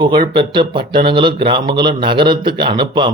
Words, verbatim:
புகழ்பெற்ற பட்டணங்களும் கிராமங்களும் நகரத்துக்கு அனுப்பாம